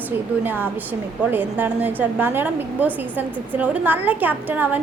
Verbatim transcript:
ശ്രീധുവിന് ആവശ്യം ഇപ്പോൾ എന്താണെന്ന് വെച്ചാൽ മലയാളം ബിഗ് ബോസ് സീസൺ സിക്സിന് ഒരു നല്ല ക്യാപ്റ്റൻ ആവാൻ